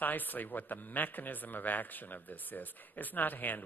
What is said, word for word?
precisely what the mechanism of action of this is. It's not hand